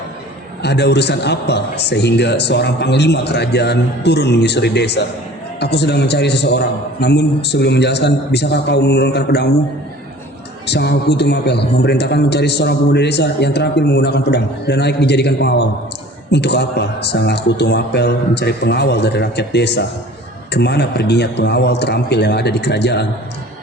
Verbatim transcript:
Ada urusan apa sehingga seorang panglima kerajaan turun menyusuri desa? Aku sedang mencari seseorang. Namun sebelum menjelaskan, bisakah kau menurunkan pedangmu? Sang Aku Tumapel memerintahkan mencari seorang pemuda desa yang terampil menggunakan pedang dan naik dijadikan pengawal. Untuk apa Sang Aku Tumapel mencari pengawal dari rakyat desa? Kemana perginya pengawal terampil yang ada di kerajaan?